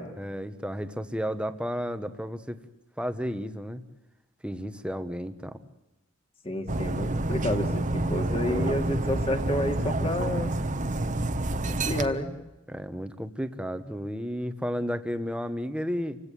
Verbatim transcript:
É, então, a rede social dá pra, dá pra você fazer isso, né? Fingir ser alguém e tal. Sim, sim, é muito complicado esse tipo de coisa. E as redes sociais estão aí só pra ligar, né? É muito complicado. E falando daquele meu amigo, ele